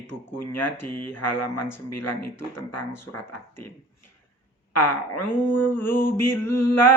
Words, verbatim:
bukunya di halaman sembilan itu tentang surat At-Tin. A'udzu billahi